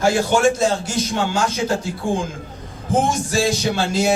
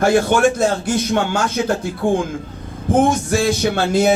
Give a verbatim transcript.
היכולת להרגיש ממש את התיקון הוא זה שמניע